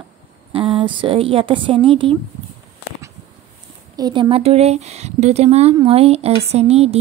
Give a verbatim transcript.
ইয়াতে চেনি দিম এই টেমাটোৰে দুই টেমা মই চেনি